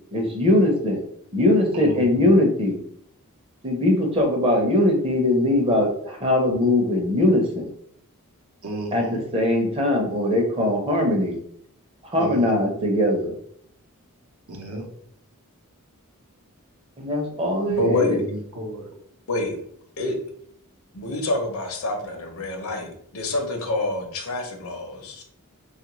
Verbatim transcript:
It's unison. Unison and unity. See, people talk about unity and leave out how to move in unison mm-hmm. at the same time, or they call harmony. Harmonize mm-hmm. together. Yeah. And that's all it but is. Wait, wait. It, when you talk about stopping at a red light, there's something called traffic laws.